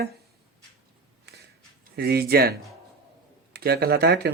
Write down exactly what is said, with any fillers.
Reason क्या कहलाता है?